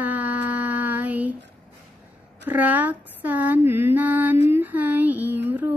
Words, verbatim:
รักสั้นนั้นให้รู้